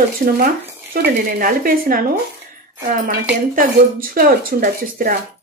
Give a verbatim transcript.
వచ్చునమ్మా చూడండి నేను నలిపేసినాను మనకి ఎంత గొజ్జుగా వచ్చి ఉండొచ్చు స్థిరా